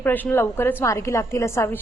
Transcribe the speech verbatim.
प्रश्न लवकरच मार्गी लागतील असा